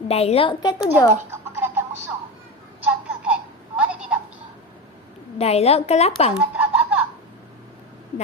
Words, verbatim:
Dialog ke tu je? Jangan ikut pergerakan musuh. Jangkakan mana dia nak pergi. Dialog ke lapan. Jangan teragak-agak.